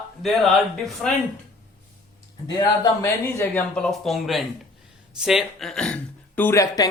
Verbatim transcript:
there are different, there are the many example of congruent. Say two rectangles